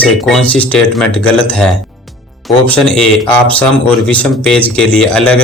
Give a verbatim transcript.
से कौन सी स्टेटमेंट गलत है? ऑप्शन ए, आप सम और विषम पेज के लिए अलग